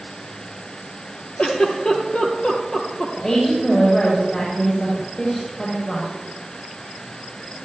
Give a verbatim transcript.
Asian deliver a set dish of fish head rice.